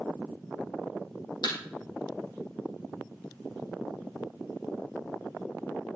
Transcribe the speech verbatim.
(no speech)